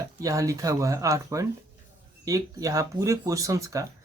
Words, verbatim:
यहाँ लिखा हुआ है आठ पॉइंट एक, यहाँ पूरे क्वेश्चंस का